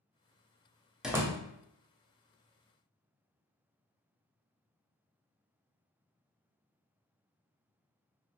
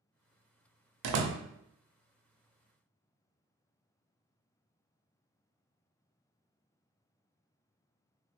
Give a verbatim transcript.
(no speech)